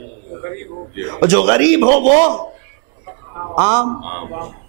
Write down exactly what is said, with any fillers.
और जो गरीब हो वो आम।